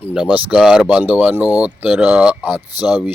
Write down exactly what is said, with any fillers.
नमस्कार बांधवांनो, तर आजचा